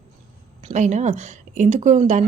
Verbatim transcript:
అయినా ఎందుకు దాన్ని